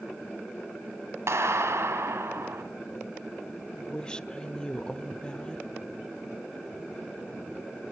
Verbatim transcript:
Wish I knew all about it.